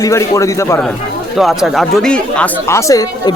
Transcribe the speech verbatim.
Delivery করে দিতে পারবেন। তো আচ্ছা, আর যদি আসে